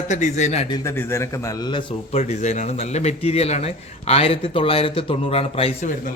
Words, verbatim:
Design അടിയിലത്തെ ഡിസൈനൊക്കെ നല്ല super ഡിസൈനാണ്, നല്ല മെറ്റീരിയലാണ്. ആയിരത്തി തൊള്ളായിരത്തി തൊണ്ണൂറാണ് പ്രൈസ് വരുന്നത്.